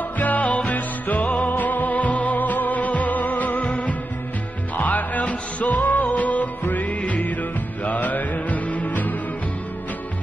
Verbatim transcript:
Galveston, I am so